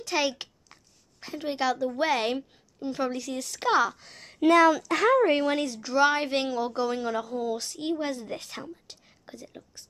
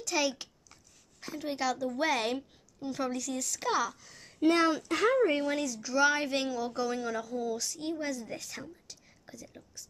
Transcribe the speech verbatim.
take Hedwig out the way, you can probably see the scar. Now, Harry, when he's driving or going on a horse, he wears this helmet because it looks